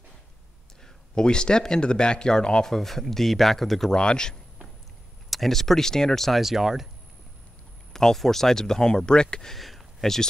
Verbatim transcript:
Well, we step into the backyard off of the back of the garage, and it's a pretty standard sized yard. All four sides of the home are brick. As you